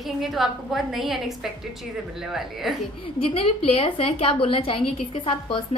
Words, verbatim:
देखेंगे तो आपको बहुत नई अनएक्सपेक्टेड चीजें मिलने वाली है। okay. जितने भी प्लेयर्स हैं क्या बोलना चाहेंगे, किसके साथ पर्सनल